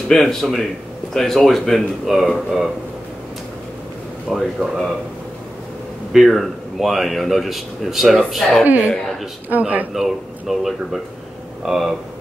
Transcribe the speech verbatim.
There's been so many things. Always been uh, uh, what do you call it? Uh, beer and wine. You know, no, just you know, setups. Okay, yeah. just okay. no, no, no liquor, but uh,